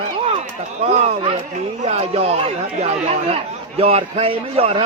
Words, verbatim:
ตะก้อเวทนี้อย่าหยอดนะครับอย่าหยอดนะหยอดใครไม่หยอดครับ